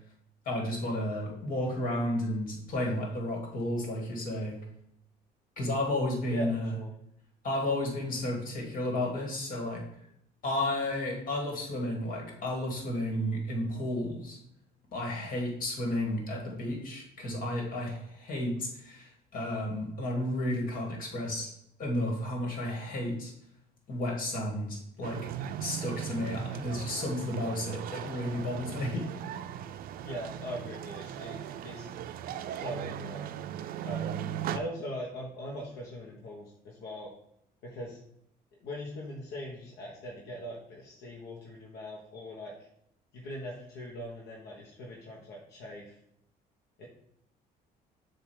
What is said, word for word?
I just want to walk around and play in like the rock balls, like you're saying, because I've always been, Yeah, uh, sure. I've always been so particular about this. So like, I I love swimming. Like I love swimming in pools. I hate swimming at the beach because I I hate um, and I really can't express enough how much I hate wet sand like stuck to me. I- There's just something about it that really bothers me. Yeah, I agree with you. It's, it's flowy anyway. Um, and also, like, I, I much prefer swimming in pools as well because when you swim in the sea and you just accidentally get like a bit of seawater in your mouth, or like you've been in there for too long and then like your swimming trunks like chafe. It